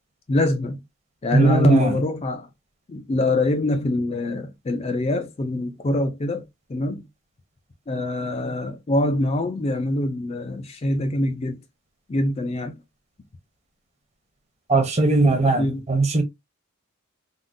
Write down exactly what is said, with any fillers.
لازمة. يعني لا أنا لما لا. بروح ع- لقرايبنا في ال- في الأرياف في القرى وكده، تمام، آه، وأقعد معاهم بيعملوا ال- الشاي ده جامد جدا جدا يعني. اه الشاي بالنعناع مم. مش